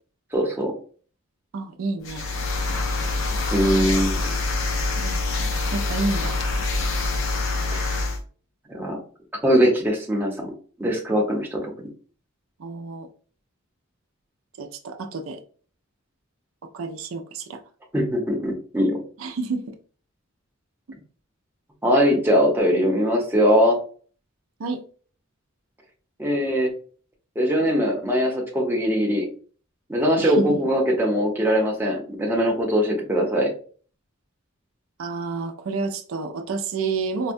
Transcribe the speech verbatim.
そうそあ、いいね。う。うーん。やっぱいいんだ。あれは買うべきです、皆さん。デスクワークの人は特に。おー、じゃあちょっと後でお借りしようかしら。いいよ。はい、じゃあお便り読みますよ。はい。えー、ラジオネーム、毎朝遅刻ギリギリ。目覚ましをここかけても起きられません。目覚めのことを教えてください。あー、これはちょっと私も